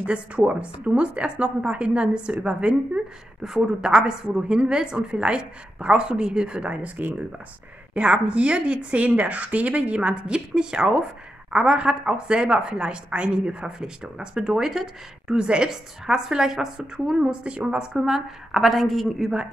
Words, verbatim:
des Turms. Du musst erst noch ein paar Hindernisse überwinden, bevor du da bist, wo du hin willst, und vielleicht brauchst du die Hilfe deines Gegenübers. Wir haben hier die zehn der Stäbe. Jemand gibt nicht auf, aber hat auch selber vielleicht einige Verpflichtungen. Das bedeutet, du selbst hast vielleicht was zu tun, musst dich um was kümmern, aber dein Gegenüber